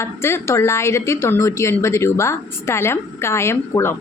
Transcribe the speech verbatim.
പത്ത് തൊള്ളായിരത്തി തൊണ്ണൂറ്റി ഒൻപത് രൂപ. സ്ഥലം കായംകുളം.